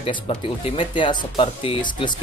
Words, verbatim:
seperti ultimate ya, seperti skill-skill